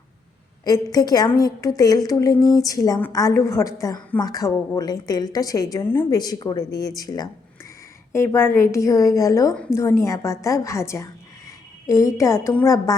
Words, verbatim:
এর থেকে আমি একটু তেল তুলে নিয়েছিলাম আলু ভর্তা মাখাবো বলে, তেলটা সেই জন্য বেশি করে দিয়েছিলাম। এইবার রেডি হয়ে গেল ধনিয়া পাতা ভাজা। এইটা তোমরা